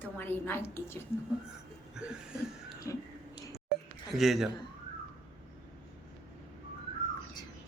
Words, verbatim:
তোমার এই নাইটির জন্য। গিয়ে যাও।